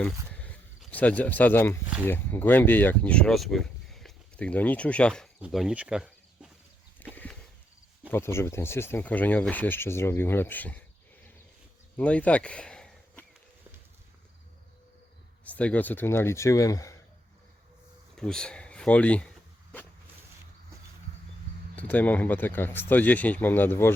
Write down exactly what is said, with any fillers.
Wsadzam je głębiej jak niż rosły w tych doniczusiach, doniczkach, po to, żeby ten system korzeniowy się jeszcze zrobił lepszy. No i tak, z tego co tu naliczyłem, plus folii, tutaj mam chyba taka sto dziesięć mam na dworze.